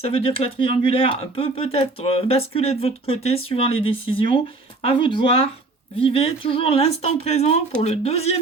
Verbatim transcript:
Ça veut dire que la triangulaire peut peut-être basculer de votre côté suivant les décisions. À vous de voir. Vivez toujours l'instant présent pour le deuxième